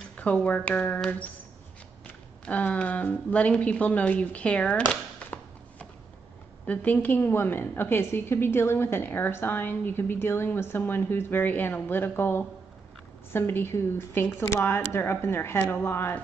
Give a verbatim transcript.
co-workers, um, letting people know you care. The thinking woman. Okay, so you could be dealing with an air sign. You could be dealing with someone who's very analytical, somebody who thinks a lot. They're up in their head a lot.